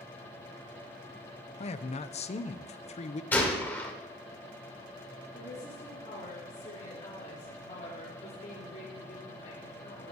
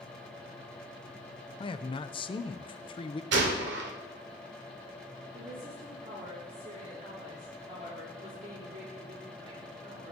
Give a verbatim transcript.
I have not seen him for three weeks. The resistant power of the Syrian allies, however, was being raided.